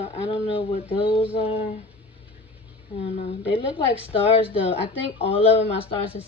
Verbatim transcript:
I don't know what those are. I don't know. They look like stars though. I think all of them are stars.